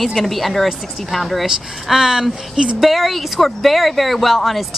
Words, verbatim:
He's going to be under a sixty pounder-ish. Um, he's very, he scored very, very well on his